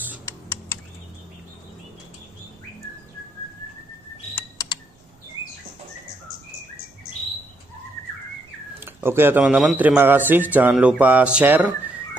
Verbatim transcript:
Oke ya teman-teman, terima kasih. Jangan lupa share,